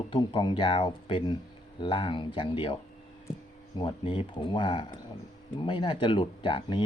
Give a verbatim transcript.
ลูกทุ่งกลองยาวเป็นล่างอย่างเดียวงวดนี้ผมว่าไม่น่าจะหลุดจากนี้